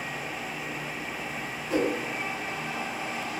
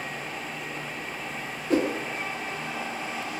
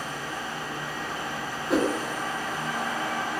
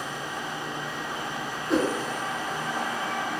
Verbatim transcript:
(no speech)